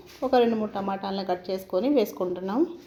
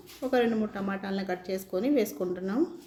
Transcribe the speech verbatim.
ఒక రెండు మూడు టమాటాలను కట్ చేసుకొని వేసుకుంటున్నాం.